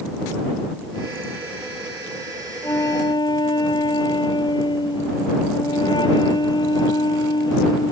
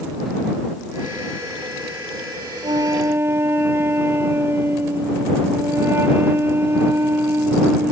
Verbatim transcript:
(no speech)